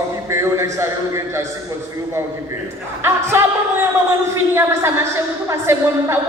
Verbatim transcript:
Occupé, on est ça, on est à six pour suivre pas occupé. Ah, ça, moi, moi, moi, nous finir, ça marche, tout passer bon.